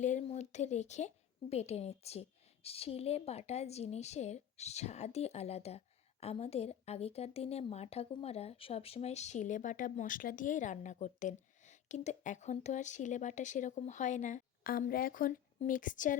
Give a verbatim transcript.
শিলের মধ্যে রেখে বেটে নিচ্ছি। শিলে বাটা জিনিসের স্বাদই আলাদা। আমাদের আগেকার দিনে মা ঠাকুমারা সবসময় শিলে বাটা মশলা দিয়েই রান্না করতেন, কিন্তু এখন তো আর শিলে বাটা সেরকম হয় না। আমরা এখন মিক্সচার